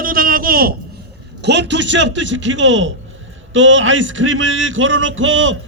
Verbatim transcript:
당하고 권투 시합도 시키고 또 아이스크림을 걸어놓고